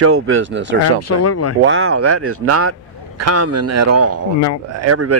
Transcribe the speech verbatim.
show business or Absolutely. something. Wow, that is not common at all. No. Everybody